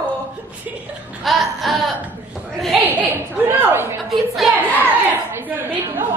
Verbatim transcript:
Uh, uh, hey, hey, you know, a pizza. Yes, yes. yes.